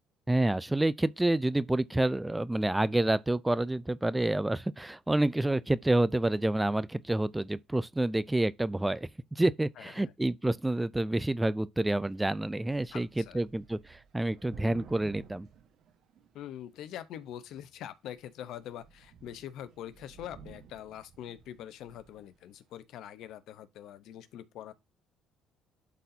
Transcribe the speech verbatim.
হ্যাঁ, আসলে এই ক্ষেত্রে যদি পরীক্ষার আ মানে আগের রাতেও করা যেতে পারে, আবার অনেক কিছুর ক্ষেত্রে হতে পারে যেমন আমার ক্ষেত্রে হতো যে প্রশ্ন দেখেই একটা ভয় যে হ্যাঁ, হ্যাঁ। এই প্রশ্নতে তো বেশিরভাগ উত্তরই আমার জানা নেই। হ্যাঁ? সেই আচ্ছা। ক্ষেত্রেও কিন্তু আমি একটু ধ্যান করে নিতাম। হুম, তো এই যে আপনি বলছিলেন যে আপনার ক্ষেত্রে হয়তোবা বেশিরভাগ পরীক্ষার সময় আপনি একটা লাস্ট মিনিট প্রিপারেশন হয়তোবা নিতেন। যে পরীক্ষার আগের রাতে হয়তোবা জিনিসগুলি পড়া